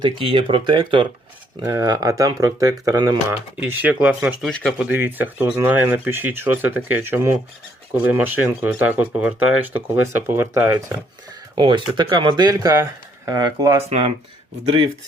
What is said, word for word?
Такий є протектор, а там протектора нема. І ще класна штучка, подивіться, хто знає, напишіть, що це таке, чому, коли машинкою так от повертаєш, то колеса повертаються. Ось, отака моделька, класна, в дрифт